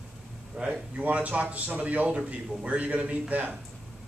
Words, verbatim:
Right? You want to talk to some of the older people. Where are you going to meet them?